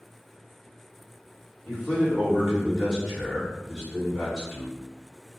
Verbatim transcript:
He flitted over to the desk chair, his thin back stoop,